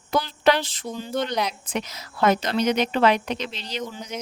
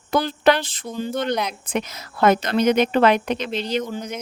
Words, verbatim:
এতটা সুন্দর লাগছে। হয়তো আমি যদি একটু বাড়ির থেকে বেরিয়ে অন্য জায়গায়